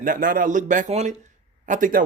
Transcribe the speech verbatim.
Now, now that I look back on it, I think that